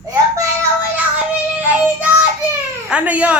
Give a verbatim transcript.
Kaya pala wala kami ni daddy. Ano yon?